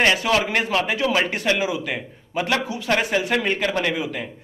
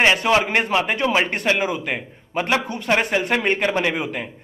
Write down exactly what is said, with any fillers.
ऐसे ऑर्गेनिज्म आते हैं जो मल्टीसेलुलर होते हैं, मतलब खूब सारे सेल से मिलकर बने हुए होते हैं।